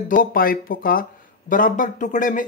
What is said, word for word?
दो पाइपों का बराबर टुकड़े में